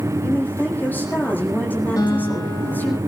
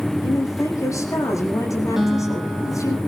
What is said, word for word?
In effet, your stars weren't in that tussle.